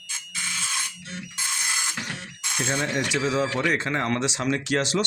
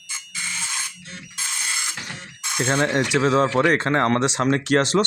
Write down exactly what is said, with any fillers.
এখানে চেপে দেওয়ার পরে এখানে আমাদের সামনে কি আসলো,